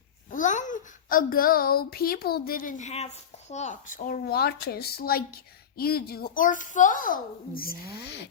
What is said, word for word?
Long ago, people didn't have clocks or watches like you do, or phones. Yeah.